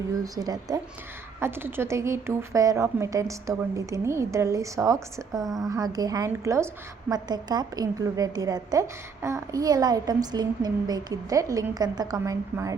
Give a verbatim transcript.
Use ಇರುತ್ತೆ. ಅದ್ರ ಜೊತೆಗೆ ಟೂ ಪೇರ್ ಆಫ್ ಮಿಟನ್ಸ್ ತೊಗೊಂಡಿದ್ದೀನಿ. ಇದರಲ್ಲಿ ಸಾಕ್ಸ್ ಹಾಗೆ ಹ್ಯಾಂಡ್ ಗ್ಲೌಸ್ ಮತ್ತು ಕ್ಯಾಪ್ ಇನ್ಕ್ಲೂಡೆಡ್ ಇರುತ್ತೆ. ಈ ಎಲ್ಲ ಐಟಮ್ಸ್ ಲಿಂಕ್ ನಿಮ್ಗೆ ಬೇಕಿದ್ದರೆ ಲಿಂಕ್ ಅಂತ ಕಮೆಂಟ್ ಮಾಡಿ.